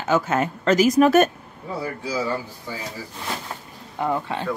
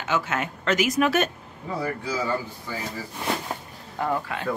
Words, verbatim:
Okay. Are these no good? No, they're good. I'm just saying this. Oh, okay.